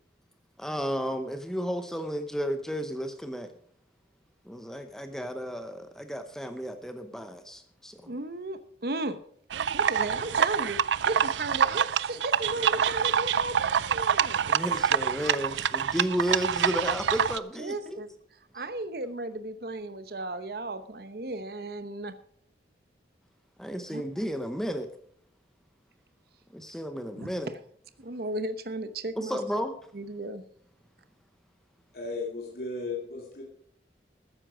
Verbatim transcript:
Um, if you wholesaling in Jer- Jersey, let's connect. I was like, I got uh, I got family out there that buys. So Mm-mm. Look at that. I'm telling you. This is how you, this, this is what you trying to get me yes, sir, man. The D Woods of the house. What's up, D? This is, I ain't getting ready to be playing with y'all. Y'all playing. I ain't seen D in a minute. I ain't seen him in a minute. I'm over here trying to check What's my up, bro? video. Hey, what's good? What's good?